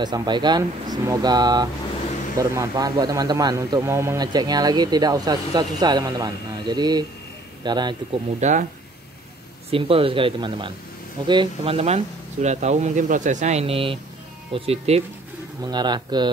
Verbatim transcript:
saya sampaikan. Semoga bermanfaat buat teman-teman. Untuk mau mengeceknya lagi tidak usah susah-susah teman-teman. Nah, jadi caranya cukup mudah, simple sekali teman-teman. Oke teman-teman, sudah tahu mungkin prosesnya. Ini positif mengarah ke